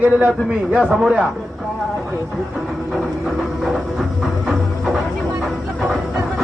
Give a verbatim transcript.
गेलेल्या तुम्ही या समोर या.